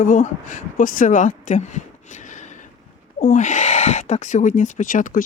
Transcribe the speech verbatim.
посилати. Ой, так сьогодні спочатку